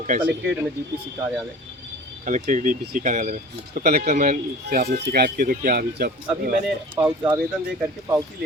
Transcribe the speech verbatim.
Collectorate में DPC कार्यालय collectorate DPC कार्यालय में। तो कलेक्टर मैम से आपने शिकायत की तो क्या अभी जब अभी मैंने आवेदन दे करके पावती